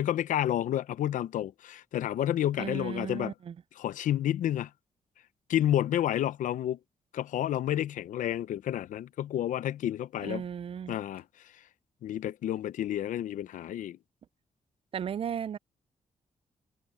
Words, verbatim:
ก็ไม่กล้าลองด้วยเอาพูดตามตรง แต่ถามว่าถ้ามีโออืกาสได้ลองอาจจะแบบมขอชิมนิดนึงอ่ะกินหมดไม่ไหวหรอกเรากระเพาะเราไม่ได้แข็งแรงถึงขนาดนั้น ก็กลัวว่าถ้ากินเข้าไปอืแล้ว อ่ามมีแบคทีรงแบคทีเรียก็จะมีปัญหาอีก แต่ไม่แน่นะ